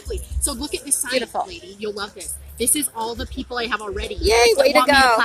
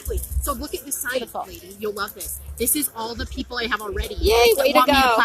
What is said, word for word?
Exactly. So look at this side, Beautiful. lady. You'll love this. This is all the people I have already. Yay, way to go.